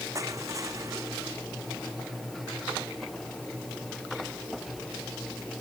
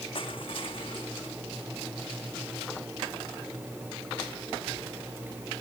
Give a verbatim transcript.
(no speech)